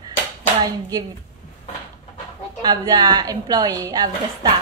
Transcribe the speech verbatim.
Go and give of the employee of the staff.